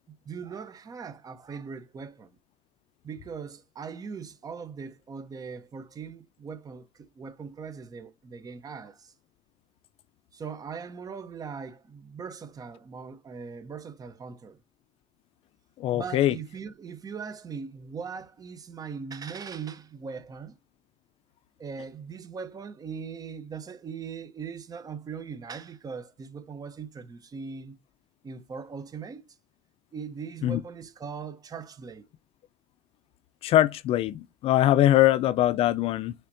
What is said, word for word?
do not have a favorite weapon because I use all of the all the fourteen weapon weapon classes the, the game has. So I am more of like versatile mo- uh, versatile hunter. But Okay. if you if you ask me what is my main weapon, uh, this weapon it doesn't it, it is not on Freedom Unite because this weapon was introduced in in for Ultimate. It, this Hmm. weapon is called Charge Blade. Charge blade. Oh, I haven't heard about that one.